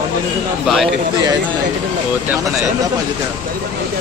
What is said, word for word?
bye हो त्या पण आहे